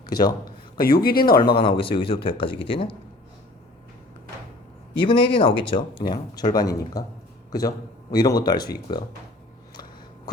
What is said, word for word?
그죠? 그러니까 요 길이는 얼마가 나오겠어요? 여기서부터 여기까지 길이는? 이분의 일이 나오겠죠. 그냥 절반이니까. 그죠? 뭐 이런 것도 알 수 있고요.